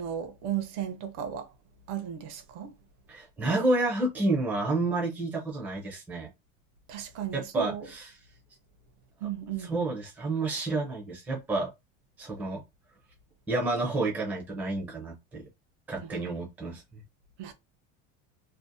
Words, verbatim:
の温泉とかはあるんですか？名古屋付近はあんまり聞いたことないですね。確かにやっぱ、そう。うあ、んうん。そうです。あんま知らないです。やっぱ、その、山の方行かないとないんかなって勝手に思ってますね。ま